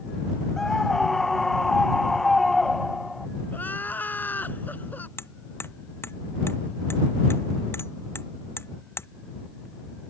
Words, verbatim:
(no speech)